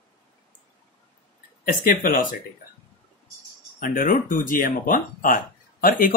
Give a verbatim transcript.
Escape velocity का under root two G M upon are. और एक